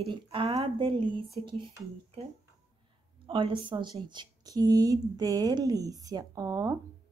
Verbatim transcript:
A delícia que fica. Olha só, gente, que delícia, ó.